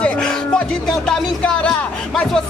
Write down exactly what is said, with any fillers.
Pode tentar me encarar, mas você